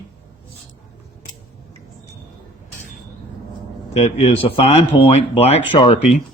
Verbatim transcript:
That is a fine point black Sharpie.